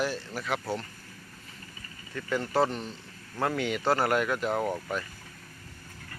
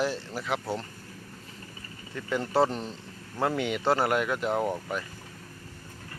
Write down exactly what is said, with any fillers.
นะครับผมที่เป็นต้นมะหมี่ต้นอะไรก็จะเอาออกไป